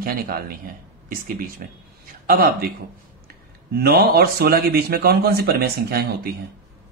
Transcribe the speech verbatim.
क्या निकालनी है इसके बीच में। अब आप देखो नौ और सोलह के बीच में कौन कौन सी परिमेय संख्याएं होती हैं।